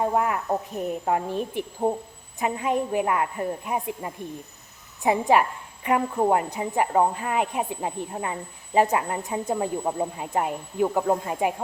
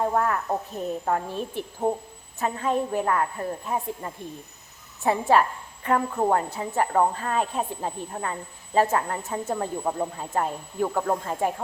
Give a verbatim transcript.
ว่าโอเคตอนนี้จิตทุกข์ฉันให้เวลาเธอแค่สิบนาทีฉันจะคร่ำครวญฉันจะร้องไห้แค่สิบนาทีเท่านั้นแล้วจากนั้นฉันจะมาอยู่กับลมหายใจอยู่กับลมหายใจเข้า